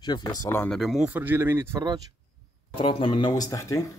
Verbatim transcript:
شوف لي الصلاة على النبي، مو فرجي لمين يتفرج. قطراتنا من نوز تحتين